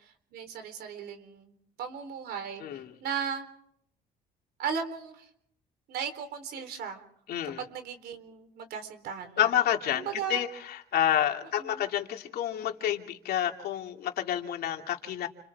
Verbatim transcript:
may sari-sariling pamumuhay Mm. na alam mong naiko-conceal siya Hmm. kapag nagiging magkasintahan na. Tama ka diyan Kumbaga kasi, ah, tama ka mm. diyan kasi kung magkaibiga kung matagal mo ng kakila